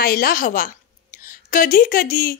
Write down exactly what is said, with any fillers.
जायला हवा. कधी कधी